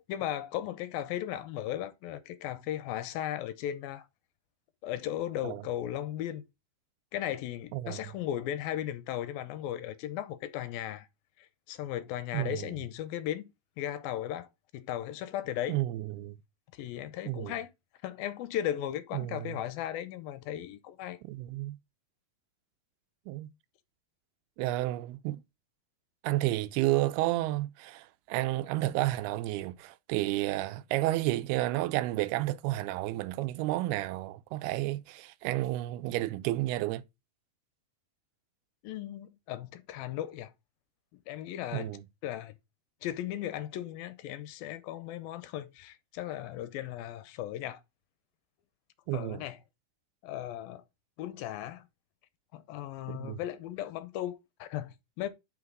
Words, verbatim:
Nhưng mà có một cái cà phê lúc nào cũng mở ấy bác, đó là cái cà phê Hòa Sa ở trên à, ở chỗ đầu Ồ, cầu Long Biên. Cái này thì ồ, nó sẽ không ngồi bên hai bên đường tàu, nhưng mà nó ngồi ở trên nóc một cái tòa nhà, xong rồi tòa nhà đấy sẽ ừ, nhìn xuống cái bến ga tàu ấy bác, thì tàu sẽ xuất phát từ đấy. ừ, Thì em thấy cũng hay. ừ, Em cũng chưa được ngồi cái quán cà phê ừ, Hòa Sa đấy, nhưng mà thấy cũng hay. ừ, ừ. Ờ, anh thì chưa có ăn ẩm thực ở Hà Nội nhiều, thì à, em có cái gì cho nói danh về cái ẩm thực của Hà Nội, mình có những cái món nào có thể ăn gia đình chung nha được không em? Ừ. Ẩm thực Hà Nội à? Em nghĩ là Ừ, là chưa tính đến việc ăn chung nhé, thì em sẽ có mấy món thôi. Chắc là đầu tiên là phở nhỉ. Phở ừ, này, ờ, bún chả, ờ, ừ, với lại bún đậu mắm tôm. mấy